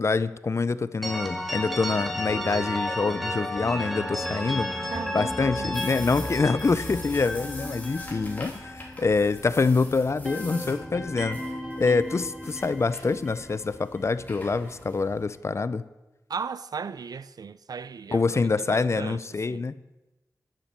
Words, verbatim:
como eu ainda tô tendo, ainda tô na, na idade jovial, né? Ainda tô saindo bastante, né? Não que, não que você seja velho, né? Mas enfim, né? É, tá fazendo doutorado aí, não sei o que tá dizendo. É, tu, tu sai bastante nas festas da faculdade que eu lavo, as caloradas, paradas? Ah, saí, assim, saí. Ou você ainda sai, né? Não sei, né?